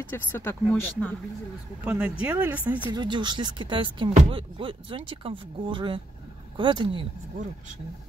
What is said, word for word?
Все так мощно понаделали. Смотрите, люди ушли с китайским зонтиком в горы. Куда-то они в горы пошли.